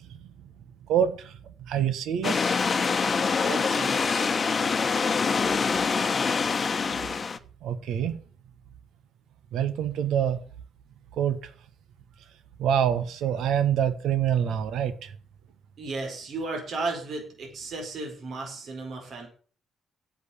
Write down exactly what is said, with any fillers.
Quote, have you seen? Okay, welcome to the court. Wow, so I am the criminal now, right? Yes, you are charged with excessive mass cinema fan.